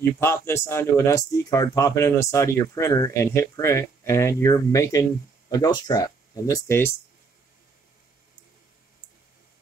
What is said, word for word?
you pop this onto an S D card, pop it in the side of your printer, and hit print, and you're making a ghost trap in this case.